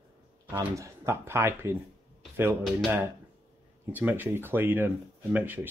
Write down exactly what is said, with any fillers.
and that piping filter in there. You need to make sure you clean them and make sure it's